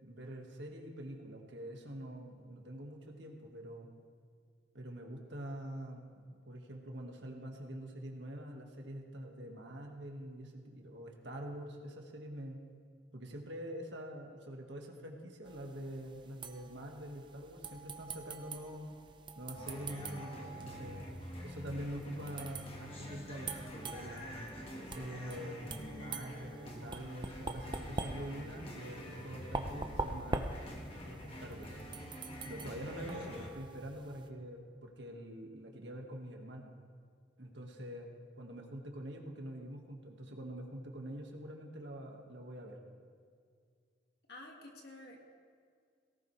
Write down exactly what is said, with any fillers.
ver series y películas, aunque eso no, no tengo mucho tiempo, pero, pero me gusta, por ejemplo, cuando sal- van saliendo series nuevas, las series estas de Marvel y ese, ti- o Star Wars, esas series me... Porque siempre esa, sobre todo esas franquicias, las de, las de Marvel y Star Wars, siempre están sacando nuevos- nuevas series. Entonces, eso también me ocupa tiempo ahí, porque series de Marvel, Star Wars, esta serie que salió ahorita, que es bastante, se llama Star Wars. Pero todavía no la he visto, la estoy esperando para que, porque el- la quería ver con mis hermanos. Entonces, cuando me junte con ellos, porque no vivimos juntos, entonces cuando me junte con ellos seguramente la, la voy a ver. Ay, qué chévere.